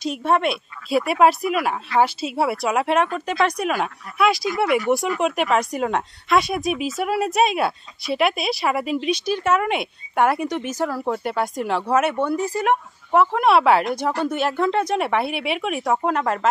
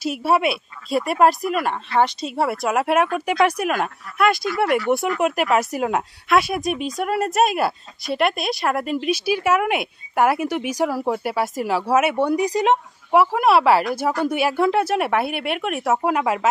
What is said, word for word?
ঠিকভাবে খেতে পারছিল না, হাঁস ঠিকভাবে চলাফেরা করতে পারছিল না, হাঁস ঠিকভাবে গোসল করতে পারছিল না। হাঁসের যে বিচরণের জায়গা সেটাতে সারাদিন বৃষ্টির কারণে তারা কিন্তু বিচরণ করতে পারছিল না, ঘরে বন্দি ছিল। কখনো আবার যখন দুই এক ঘন্টার জন্য বাইরে বের করি তখন আবার